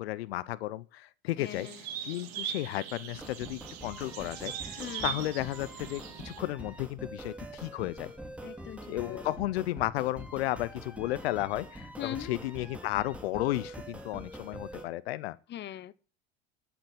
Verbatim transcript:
ঘোরারই মাথা গরম থেকে যায়। হ্যাঁ। কিন্তু সেই হাইপারনেস টা যদি একটু কন্ট্রোল করা যায়, হুম। তাহলে দেখা যাচ্ছে যে কিছুক্ষণের মধ্যেই কিন্তু বিষয়টি ঠিক হয়ে যায়। একদম ঠিক এবং তখন বলেছেন। যদি মাথা গরম করে আবার কিছু বলে ফেলা হয়, তখন হুম। সেটি নিয়ে কিন্তু আরো বড় ইস্যু কিন্তু অনেক সময় হতে পারে, তাই না? হ্যাঁ।